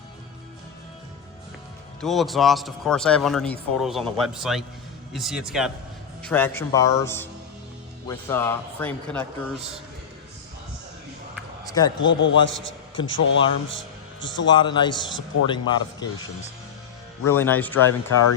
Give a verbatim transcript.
Dual exhaust, of course. I have underneath photos on the website. You see it's got traction bars with uh, frame connectors. It's got Global West control arms. Just a lot of nice supporting modifications. Really nice driving car.